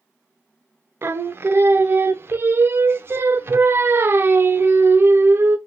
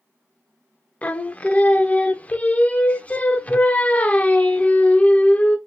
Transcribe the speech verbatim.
I'm gonna be so proud of you.